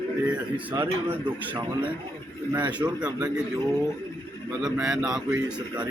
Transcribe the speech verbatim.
ਤੇ ਅਸੀਂ ਸਾਰੇ ਉਹਨਾਂ ਦੇ ਦੁੱਖ ਸ਼ਾਮਲ ਨੇ। ਮੈਂ ਅਸ਼ੋਰ ਕਰਦਾ ਕਿ ਜੋ ਮਤਲਬ ਮੈਂ ਨਾ ਕੋਈ ਸਰਕਾਰੀ